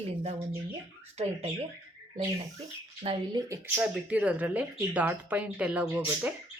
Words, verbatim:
ಇಲ್ಲಿಂದ ಒಂದು ಹಿಂಗೆ ಸ್ಟ್ರೈಟಾಗಿ ಲೈನ್ ಹಾಕಿ ನಾವಿಲ್ಲಿ ಎಕ್ಸ್ಟ್ರಾ ಬಿಟ್ಟಿರೋದ್ರಲ್ಲೇ ಈ ಡಾಟ್ ಪಾಯಿಂಟ್ ಎಲ್ಲ ಹೋಗುತ್ತೆ.